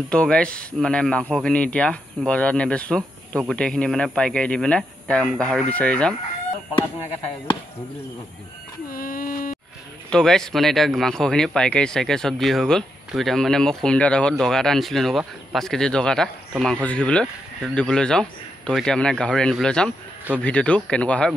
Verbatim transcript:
তো গাইস মানে মাংসখিনি এতিয়া বজাৰত নেবেছো তো গুটেখিনি মানে পাইকাই দি মানে গাহৰি বিচাৰি যাম তো গাইস মানে এটা মাংসখিনি পাইকাই চাইকাই সব দি হৈ গ'ল তো এটা মানে মই খুমদাৰ আগত দগা এটা আনিছিলো নবা পাঁচ কেজি দগা এটা তো মাংস জুখিবলৈ দিবলৈ যাওঁ তো এতিয়া মানে গাহৰি আনিবলৈ যাম তো ভিডিঅ'টো কেনেকুৱা হয়